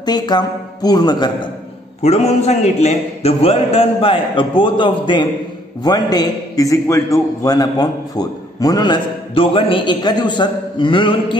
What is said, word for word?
ते काम पूर्ण करतात। पुढे म्हणून सांगितले the work done by both of them one day is equal to one upon four, म्हणूनच दोघांनी एका दिवसात मिळून